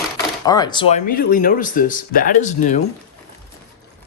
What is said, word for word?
All right, so I immediately noticed this. That is new.